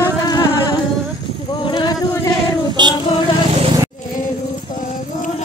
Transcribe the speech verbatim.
गोड तुझे रूप गोड